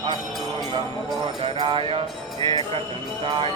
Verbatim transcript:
अस्तु लंबोदराय एकदंताय